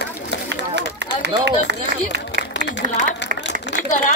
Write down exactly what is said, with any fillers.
Они идут, лежит, из глаз, не